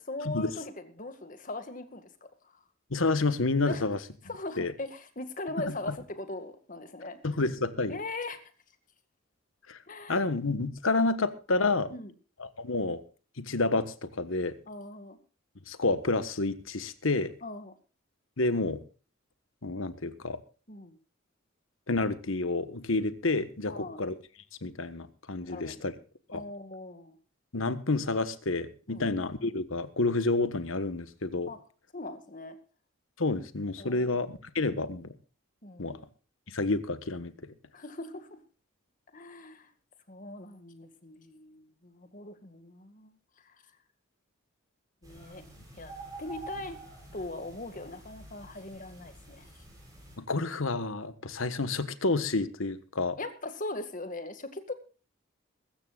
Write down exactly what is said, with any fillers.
そういう時っそうです。てどうするんです探しに行くんですか？探します。みんなで探しに行っそう、て。え、見つかるまで探すってことなんですね。そうです。はえい。あ、でも、見つからなかったら、ー、うん。あのもう、一打罰とかで、ああ、スコアプラスいちして、ああ、で、もう、なんていうか、うん。ペナルティーを受け入れて、じゃあここから打ちますみたいな感じなるほど。でしたりとか、おー、何分探してみたいうん。なルールがゴルフ場ごとにあるんですけど、あ、そうなんですね。そうですね。もうそれがおー、なければもう、もうん。う潔く諦めて。そうなんですね。まあゴルフもな。ね、やってみたいとは思うけど、なかなか始められないですね。ゴルフはやっぱ最初の初期投資というか、やっぱそうですよね。初期と